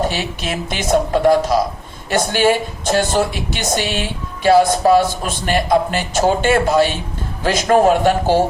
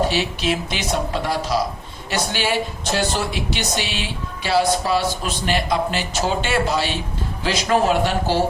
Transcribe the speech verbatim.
एक कीमती संपदा था, इसलिए छह सौ इक्कीस के आसपास उसने अपने छोटे भाई विष्णुवर्धन को